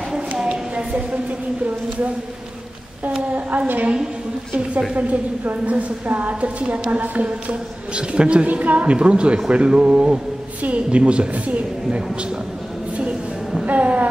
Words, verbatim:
Cos'è il serpente di bronzo? Uh, allora, il serpente di bronzo sopra torcigliata alla croce. Il serpente significa... di bronzo è quello sì, di Mosè? Sì. Ne Sì. Uh,